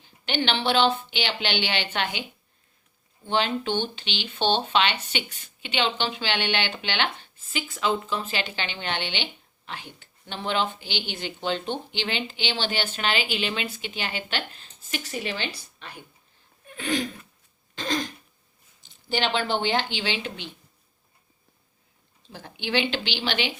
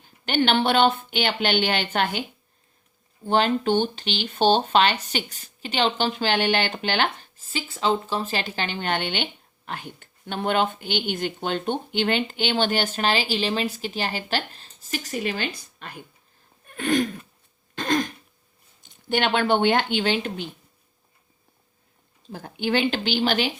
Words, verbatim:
Then number of ए आपल्याला लिहायचा आहे one two three four five six. किती आउटकम्स मिळालेले आहेत आपल्याला? सिक्स आउटकम्स या ठिकाणी मिळालेले आहेत. Number of A is equal to event ए मध्ये असणारे इलेमेंट्स किती आहेत तर सिक्स इलेमेंट्स आहेत. देन आपण बघूया इव्हेंट बी. बघा इव्हेंट बी मध्ये